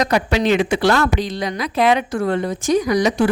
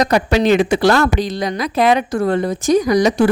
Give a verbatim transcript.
Cut பண்ணி எடுத்துக்கலாம். அப்படி இல்லைன்னா கேரட் துருவல் வச்சு நல்லா துரு